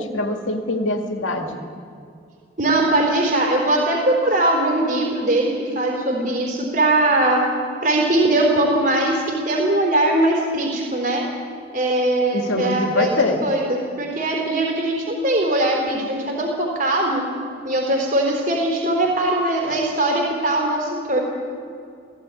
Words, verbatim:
para você entender a cidade? Não, pode deixar. Eu vou até procurar algum livro dele que fale sobre isso para para entender um pouco mais e ter um olhar mais crítico, né? É, isso é muito importante. Coisa, porque geralmente a gente não tem um olhar crítico, a gente está tão focado em outras coisas que a gente não repara na, na história que está ao nosso entorno.